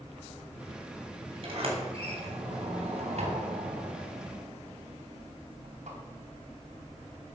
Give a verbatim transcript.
(no speech)